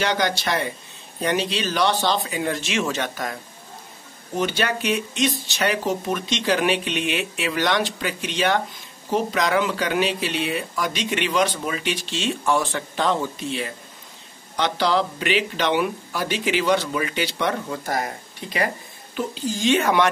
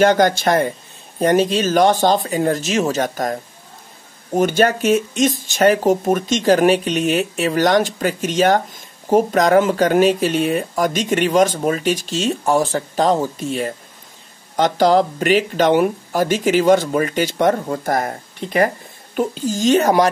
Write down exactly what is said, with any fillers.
ऊर्जा का क्षय यानी कि लॉस ऑफ एनर्जी हो जाता है। ऊर्जा के इस क्षय को पूर्ति करने के लिए एवलांच प्रक्रिया को प्रारंभ करने के लिए अधिक रिवर्स वोल्टेज की आवश्यकता होती है, अतः ब्रेक डाउन अधिक रिवर्स वोल्टेज पर होता है। ठीक है, तो ये हमारे